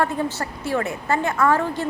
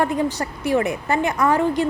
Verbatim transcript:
അധികം ശക്തിയോടെ തൻ്റെ ആരോഗ്യം